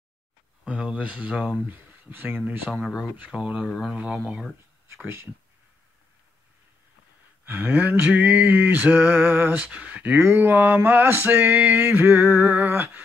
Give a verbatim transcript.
Well, this is, um, I'm singing a new song I wrote. It's called uh, Run With All My Heart. It's Christian. And Jesus, you are my Savior.